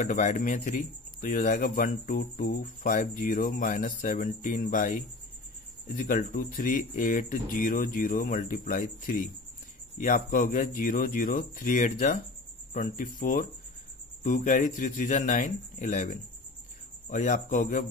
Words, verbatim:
Divide में है three, तो ये हो जाएगा one two to five zero minus seventeen by is equal to three eight zero zero multiply three. ये आपका हो गया जीरो जीरो, थ्री एट जा twenty four, to carry, three three जा नाइन, इलेवन, और ये आपका हो गया